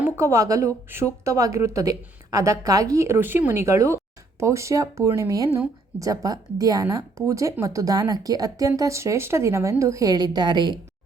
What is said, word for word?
ಪ್ರಮುಖವಾಗಲು ಸೂಕ್ತವಾಗಿರುತ್ತದೆ. ಅದಕ್ಕಾಗಿ ಋಷಿಮುನಿಗಳು ಪೌಷ್ಯ ಪೂರ್ಣಿಮೆಯನ್ನು ಜಪ, ಧ್ಯಾನ, ಪೂಜೆ ಮತ್ತು ದಾನಕ್ಕೆ ಅತ್ಯಂತ ಶ್ರೇಷ್ಠ ದಿನವೆಂದು ಹೇಳಿದ್ದಾರೆ.